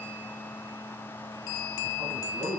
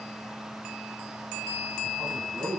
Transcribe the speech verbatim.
Public road.